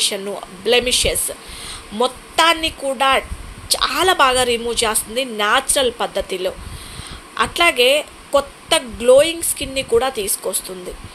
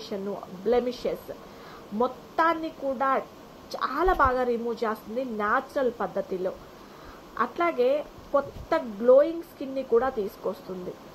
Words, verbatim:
Blemishes మొత్తాన్ని కూడా చాలా బాగా రిమూవ్ చేస్తుంది న్యాచురల్ పద్ధతిలో. అట్లాగే కొత్త గ్లోయింగ్ స్కిన్ని కూడా తీసుకొస్తుంది.